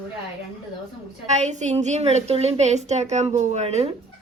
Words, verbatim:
ഇഞ്ചിയും വെളുത്തുള്ളിയും പേസ്റ്റ് ആക്കാൻ പോവാണ്.